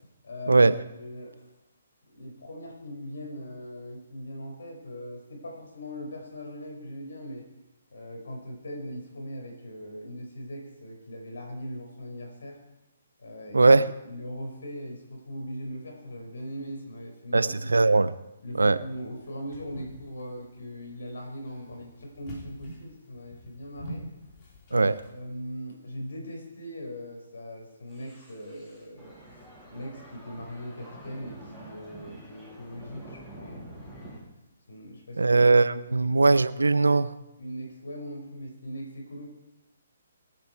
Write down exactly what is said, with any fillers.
Ouais. Euh, les premières qui me viennent, euh, qui me viennent en tête, euh, c'était pas forcément le personnage en lui-même que j'aimais bien, mais euh, quand Ted il se remet avec euh, une de ses ex euh, qu'il avait largué le jour de son anniversaire euh, et qu'il Ouais. il le refait et il se retrouve obligé de le faire, ça j'avais bien aimé, ça m'avait fait Ouais, marrer. c'était très drôle. Le fait Ouais. qu'au fur et à mesure on découvre euh, qu'il a largué dans, dans les pires conditions possibles, ça m'avait fait bien marrer. Ouais. Euh, j'ai détesté euh, sa- son ex, euh, l'ex qui était marié au capitaine, c'était, j'ai oublié son nom. Son- je sais pas si tu vois, Euh, c'est une, ouais, j'ai oublié le nom. une ex, ouais moi non plus, mais c'était une ex écolo.